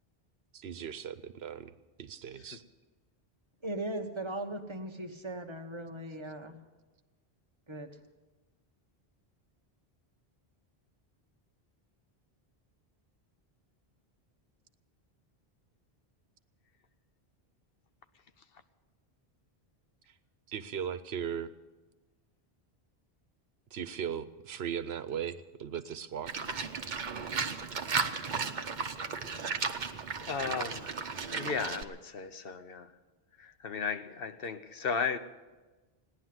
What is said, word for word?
It's easier said than done these days. It is, but all the things you said are really uh, good. Do you feel like you're, do you feel free in that way with this walk? Uh, yeah, I would say so, yeah. I mean, I, I think, so I,